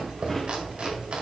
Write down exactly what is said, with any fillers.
(no speech)